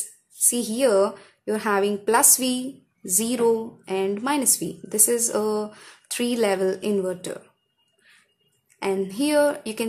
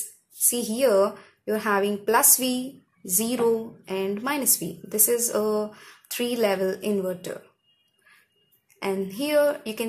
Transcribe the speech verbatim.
See here, you're having plus V, zero and minus V. This is a three level inverter. And here you can